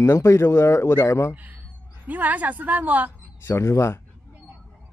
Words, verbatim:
你能背着我点我点吗？你晚上想吃饭不？想吃饭。